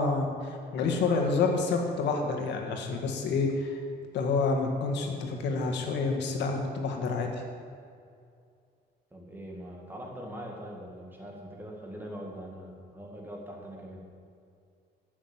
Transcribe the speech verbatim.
آه، ما جاليش ورق إنذار بس أنا كنت باحضر يعني عشان بس إيه، اللي هو ما تكونش أنت فاكرها عشوائية، بس لأ أنا كنت باحضر عادي. طب ايه، ما تعال احضر معايا طيب، ولا مش عارف، انت كده هتخليني اقعد، انا اجي اقعد تحت انا كمان.